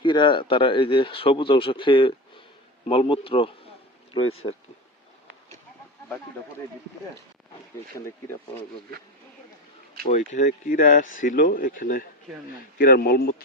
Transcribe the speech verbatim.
পাখিরা তারা এই যে সবুজ অংশ খেয়ে মলমূত্র রয়েছে আর কি। বাকিটা পরে এখানে কিরা পাওয়া যাবে, ওইখানে কিরা ছিল, এখানে কিরার মলমূত্র